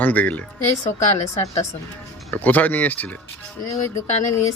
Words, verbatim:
ভাঙতে গেলে? এই সকালে সাতটার সময়। কোথায় নিয়ে এসেছিলে? ওই দোকানে নিয়ে